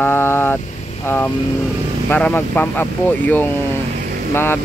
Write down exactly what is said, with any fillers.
At um, para mag-pump up po yung mga